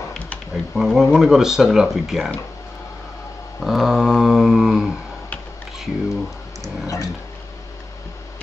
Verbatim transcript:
I want to go to set it up again. Um, Q and